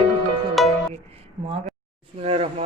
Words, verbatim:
खुश हो जाएंगे। माँ